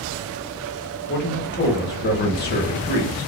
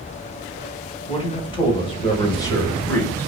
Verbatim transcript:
What you have told us, Reverend Sir, agrees.